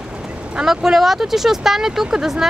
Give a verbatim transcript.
Ама колелото ти ще остане тук, да знаеш.